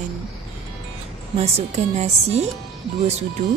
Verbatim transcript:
Masukkan nasi dua sudu.